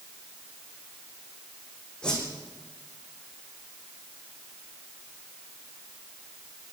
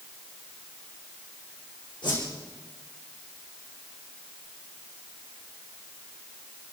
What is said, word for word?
(no speech)